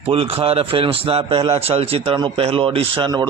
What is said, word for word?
પુલખર ફિલ્મ્સના પહેલા ચલચિત્રનું પહેલું ઓડિશન